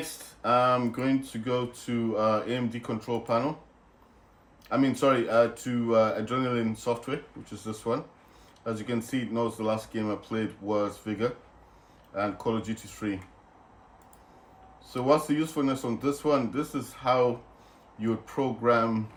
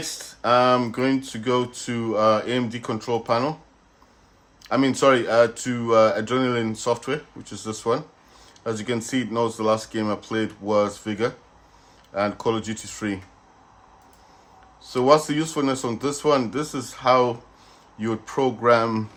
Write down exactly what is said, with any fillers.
Next, I'm going to go to uh, A M D control panel. I mean, sorry, uh, to uh, Adrenaline software, which is this one. As you can see, it knows the last game I played was Vigor and Call of Duty three. So what's the usefulness on this one? This is how you would program